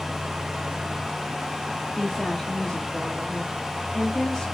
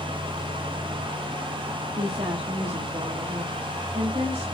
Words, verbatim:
Please add music for and then